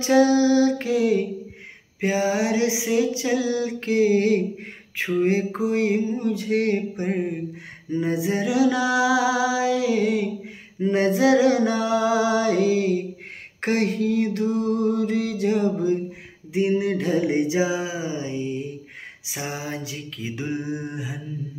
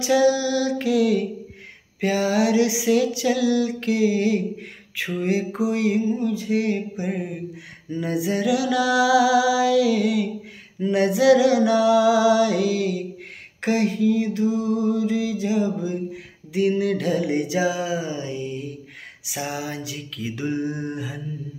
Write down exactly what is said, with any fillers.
चल के प्यार से चल के छुए कोई मुझे पर नजर न आए, नजर न आए। कहीं दूर जब दिन ढल जाए, सांझ की दुल्हन